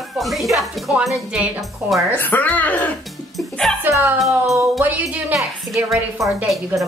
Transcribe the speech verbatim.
You have to go on a date, of course. So, what do you do next to get ready for a date? You go to